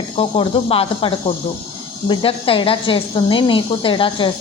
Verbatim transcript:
పెట్టుకోకూడదు, బాధపడకూడదు. బిడ్డకు తేడా చేస్తుంది, నీకు తేడా చేస్తుంది.